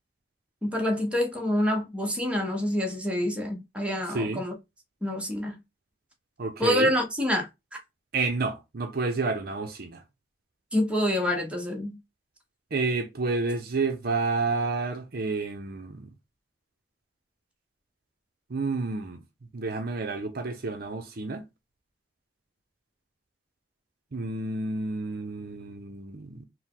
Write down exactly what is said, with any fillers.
Un parlantito es como una bocina, no sé si así se dice. Allá, o Sí, como una bocina. ok. ¿Puedo llevar una bocina? Eh, no, no puedes llevar una bocina. ¿Qué puedo llevar entonces? Eh, puedes llevar... em, mm, déjame ver algo parecido a una bocina. Mm,